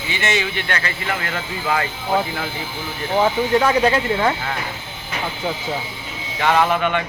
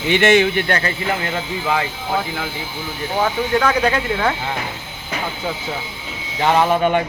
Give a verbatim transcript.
এইটাই ওই যে দেখাইছিলাম এরা দুই ভাই অরিজিনাল ডিপ ব্লু যেটা। ও আচ্ছা, ওই যেটা আগে দেখাইছিলেন। হ্যাঁ হ্যাঁ, আচ্ছা আচ্ছা। যার আলাদা লাগবে